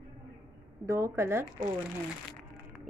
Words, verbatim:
दो कलर और हैं।